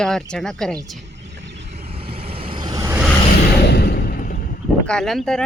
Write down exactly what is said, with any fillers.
अर्चना करायची. कालांतराने